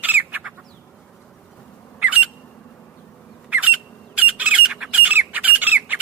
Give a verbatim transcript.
(no speech)